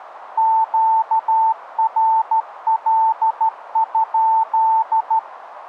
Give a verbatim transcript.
(no speech)